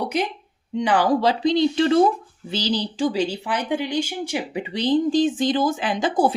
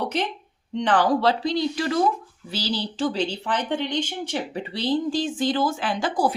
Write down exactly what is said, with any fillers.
Okay. Now what we need to do? We need to verify the relationship between these zeros and the coefficient.